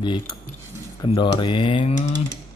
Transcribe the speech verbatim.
Dikendorin.